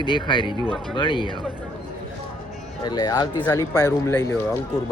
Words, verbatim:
દેખાય રહી જુઓ ગણી એટલે આવતી સાલ ઇપાય રૂમ લઈ લ્યો અંકુર